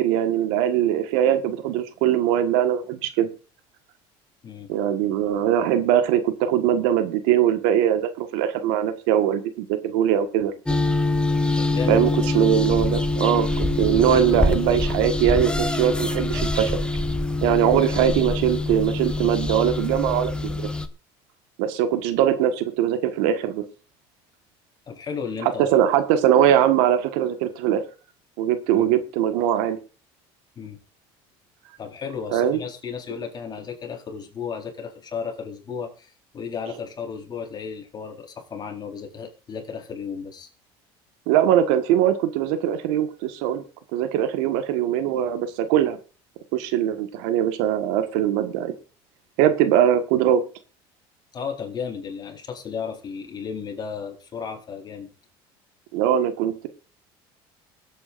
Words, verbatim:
يعني العيال في عيال كانت بتاخد دروس في كل المواد، لا أنا ما باحبش كده. إمم. يعني ما أنا أحب آخري كنت آخد مادة مادتين والباقي أذاكره في الآخر مع نفسي أو والدتي تذاكره لي أو كده. فاهم؟ ما جامد. كنتش من النوع ده، آه كنت من النوع اللي أحب أعيش حياتي يعني وفي نفس الوقت ما باحبش الفشل. يعني عمري في حياتي ما شِلت ما شِلت مادة ولا في الجامعة ولا في المدرسة، بس ما كنتش ضاغط نفسي، كنت باذاكر في الآخر بس. طب حلو اللي أنت حتى سنة أصلًا. حتى ثانوية عامة على فكرة ذاكرت في الآخر، وجبت إمم. وجبت مجموع عالي. إمم. طب حلو، بس في فاهم؟ ناس في ناس يقول لك أنا هاذاكر آخر أسبوع، هاذاكر آخر شهر، آخر أسبوع، وييجي على آخر شهر وأسبوع تلاقيه الحوار صفّى معاه إن هو بيذاكر بيذاكر آخر يوم بس. لأ، ما أنا كان في مواد كنت باذاكر آخر يوم، كنت لسه هاقول لك، كنت أذاكر آخر يوم، آخر يومين وبس آكلها، أخش الامتحان يا باشا أقفّل المادة عادي. هي بتبقى قدرات. آه، طب جامد ال يعني الشخص اللي يعرف ي يلِم ده بسرعة فجامد. آه، أنا كنت